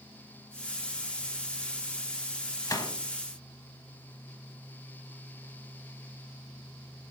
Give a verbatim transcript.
(no speech)